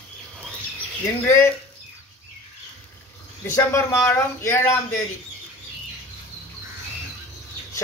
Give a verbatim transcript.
இன்று டிசம்பர் மாதம் ஏழாம் தேதி